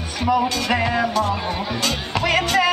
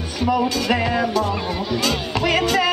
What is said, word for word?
smote them all with that.